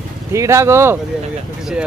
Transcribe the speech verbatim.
ठीक ठाक हो?